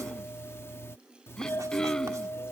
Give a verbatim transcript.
(no speech)